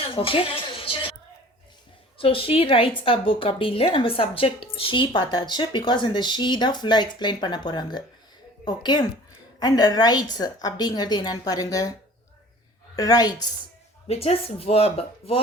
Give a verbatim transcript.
Okay. So she rights a book அப்படி இல்லை, நம்ம சப்ஜெக்ட் ஷீ பார்த்தாச்சு, பிகாஸ் இந்த ஷீ தான் ஃபுல்லாக எக்ஸ்பிளைன் பண்ண போகிறாங்க. ஓகே. அண்ட் ரைட்ஸ் அப்படிங்கிறது என்னன்னு பாருங்கள். Rights which is verb.